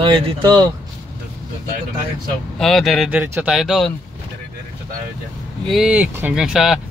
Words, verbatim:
Okay, dito. Doon tayo dumiretso. Oh, dire-diretso tayo doon. Dire-diretso tayo dyan. Eh, hanggang sa